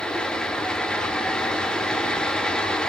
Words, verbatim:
(no speech)